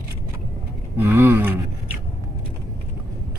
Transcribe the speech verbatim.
Mmm.